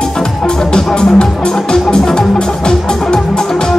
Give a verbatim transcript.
(no speech)